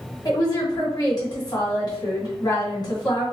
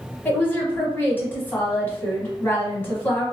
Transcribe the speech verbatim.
It was appropriated to solid food rather than to flour.